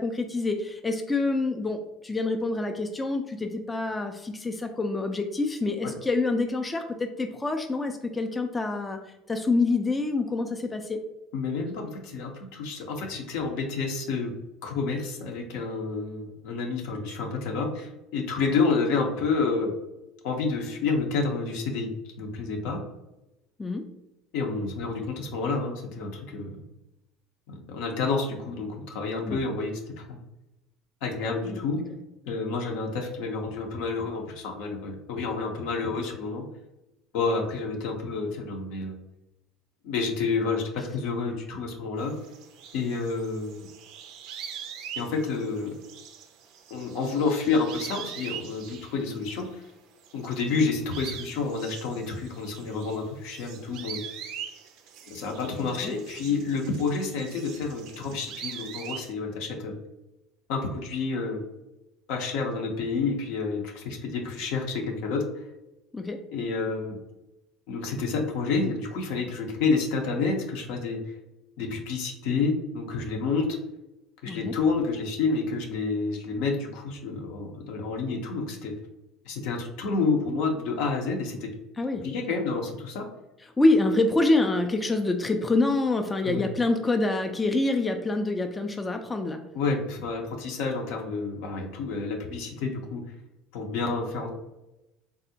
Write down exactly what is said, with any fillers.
concrétiser. Est-ce que, bon, tu viens de répondre à la question, tu t'étais pas fixé ça comme objectif, mais est-ce Ouais. qu'il y a eu un déclencheur? Peut-être tes proches, non? Est-ce que quelqu'un t'a t'a soumis l'idée ou comment ça s'est passé? Mais même pas, en fait, c'est un peu tout s en fait, j'étais en BTS, heu, commerce avec un un ami, enfin, je me suis fait un pote là-bas et tous les deux, on avait un peu, heu, envie de fuir le cadre du C D I qui nous plaisait pas Mmh mh. et on s'en est rendu compte à ce moment-là, hein. C'était un truc, heu, en alternance du coup, donc on travaillait un peu et on voyait que c'était pas agréable du tout. D'accord. Heu, moi, j'avais un taf qui m'avait rendu un peu malheureux en plus, enfin malheureux, oui, en vrai, un peu malheureux sur le moment. Bon, après, j'avais été un peu, heu, faible, hein, mais heu, mais j'étais, voilà, j'étais pas très heureux du tout à ce moment-là et heu et en fait, heu, on en voulant fuir un peu ça, on s'est dit: «On va vite trouver des solutions». Donc au début, j'ai essayé de trouver des solutions en achetant des trucs, en essayant de les revendre un peu plus cher et tout, bon, ça a pas trop marché. Puis le projet, ça a été de faire, heu, du dropshipping. Donc en gros, c'est, ouais, tu achètes, heu, un produit, heu, pas cher dans un autre pays et puis, heu, tu le fais expédier plus cher chez quelqu'un d'autre OK. et heu, donc c'était ça le projet. Du coup, il fallait que je crée des sites internet, que je fasse des des publicités, donc que je les monte, que je les Ouais. tourne, que je les filme et que je les je les mette du coup sur en dans en ligne et tout. Donc c'était c'était un truc tout nouveau pour moi de A à Z et c'était Ah oui. compliqué quand même de lancer tout ça. Oui, un vrai projet, hein, quelque chose de très prenant, enfin, il y a il y a Ouais. plein de codes à acquérir, il y a plein de il y a plein de choses à apprendre là. Ouais, enfin, l'apprentissage en termes de, bah, et tout, heu, la publicité du coup, pour bien faire